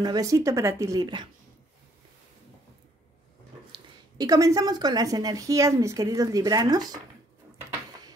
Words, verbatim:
Nuevecito para ti, Libra. Y comenzamos con las energías, mis queridos libranos.